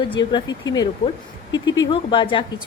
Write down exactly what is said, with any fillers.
geography থিমের উপর, পৃথিবী হোক বা যা কিছু